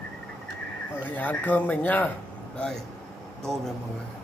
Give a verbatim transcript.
Mọi người nhà ăn cơm mình nhá. Đây, tôm này mọi người.